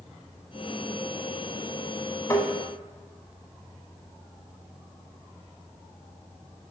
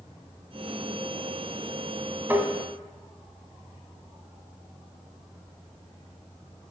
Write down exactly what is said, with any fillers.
(no speech)